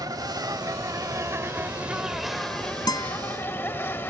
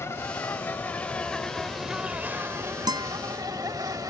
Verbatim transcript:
(no speech)